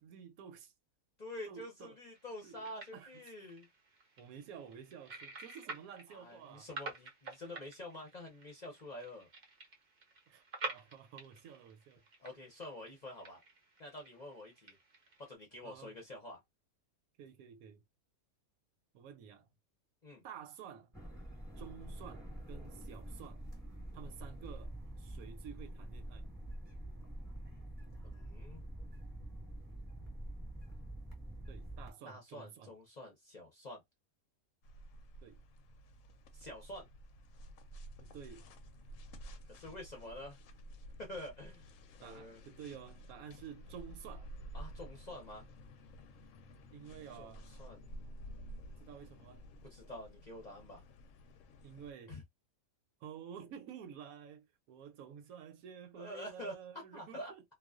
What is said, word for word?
绿豆，对，就是绿豆沙，兄弟。我没笑，我没笑，这是什么烂笑话？什么？你你真的没笑吗？刚才你没笑出来了。我笑了，我笑了。OK， 算我一分，好吧？那到你问我一题，或者你给我说一个笑话。可以，可以，可以。我问你啊，嗯，大蒜、中蒜跟小蒜，他们三个谁最会谈恋爱？嗯，对，大蒜、大蒜、中蒜、小蒜。对，小蒜。对。可是为什么呢？答案不对哦，答案是中蒜。啊，中蒜吗？因为啊、哦，中蒜，知道为什么吗？不知道，你给我答案吧。因为后来我总算学会了。